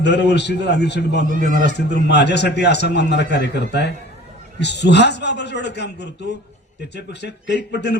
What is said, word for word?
दरवर्षी जर अनिल शेठ बांधून देणार असतील तर माझ्यासाठी असं मानणारा कार्यकर्ता आहे की सुहास बाबर जेवढं काम करतो त्याच्यापेक्षा कैक पटीने